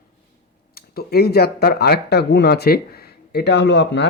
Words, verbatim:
তো এই যাত্রার আরেকটা গুণ আছে, এটা হলো আপনার